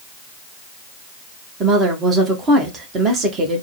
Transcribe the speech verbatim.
The mother was of a quiet, domesticated